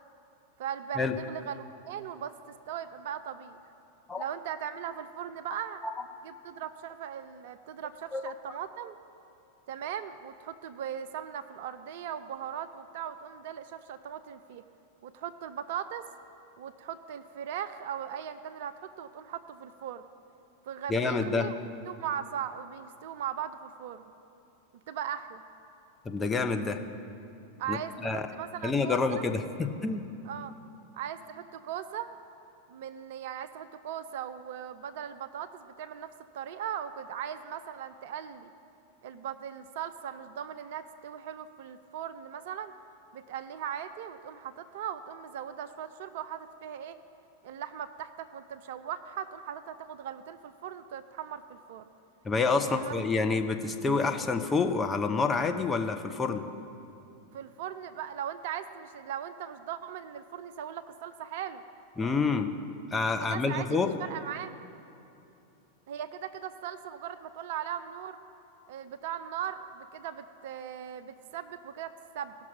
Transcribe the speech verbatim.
فالبقى حلو. هتغلي غلوتين والبطاطس تستوي يبقى بقى طبيخ. لو انت هتعملها في الفرن بقى تجيب تضرب شفق تضرب شفشق الطماطم تمام، وتحط سمنه في الارضيه وبهارات وبتاع، وتقوم دلق شفشق الطماطم فيه، وتحط البطاطس وتحط الفراخ او ايا كان اللي هتحطه، وتقوم حاطه في الفرن في جامد ده. بيستووا مع بعض وبيستووا مع بعض في الفرن وبتبقى احلى. طب ده جامد ده. عايز تحط مثلا خلينا نجربه كده. اه عايز تحط كوسه من يعني عايز تحط كوسه وبدل البطاطس بتعمل نفس الطريقه وكده. عايز مثلا تقلي البط... الصلصه مش ضامن انها تستوي حلو في الفرن مثلا، بتقليها عادي وتقوم حاططها وتقوم مزودها شويه شوربه وحاطط فيها ايه اللحمه بتاعتك وانت مشوحها، تقوم حاططها تاخد غلوتين في الفرن وتتحمر في الفرن. طب هي اصلا يعني بتستوي احسن فوق على النار عادي ولا في الفرن؟ في الفرن بقى لو انت عايز مش لو انت مش ضامن ان الفرن يسوي لك الصلصه حلو. امم اعملها فوق مش فارقه معاك، هي كده كده الصلصه مجرد ما تولع عليها النور بتاع النار كده بت... بتسبك وكده بتسبك.